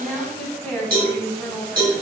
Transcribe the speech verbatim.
Now prepare for your eternal rest.